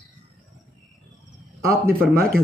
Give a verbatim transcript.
आपने फरमाया कि